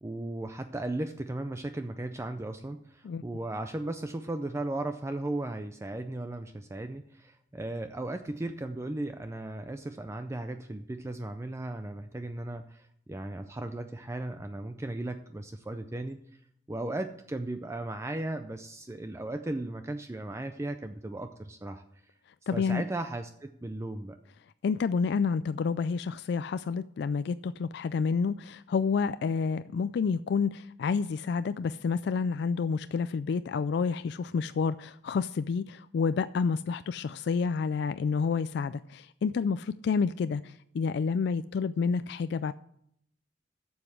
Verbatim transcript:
وحتى ألفت كمان مشاكل ما كانتش عندي أصلا، وعشان بس أشوف رد فعله وأعرف هل هو هيساعدني ولا مش هيساعدني. أوقات كتير كان بيقول لي أنا آسف أنا عندي حاجات في البيت لازم أعملها، أنا محتاج إن أنا يعني أتحرك دلوقتي حالا، أنا ممكن أجيلك بس في وقت تاني. وأوقات كان بيبقى معايا، بس الأوقات اللي ما كانش بيبقى معايا فيها كانت بتبقى أكتر الصراحة، طب يعني فساعتها حسيت باللوم بقى. أنت بناءً عن تجربة هي شخصية حصلت لمّا جيت تطلب حاجة منّه، هو آآ ممكن يكون عايز يساعدك بس مثلًا عنده مشكلة في البيت أو رايح يشوف مشوار خاص بيه، وبقى مصلحته الشخصية على إن هو يساعدك. أنت المفروض تعمل كده، ي لمّا يتطلب منّك حاجة بعد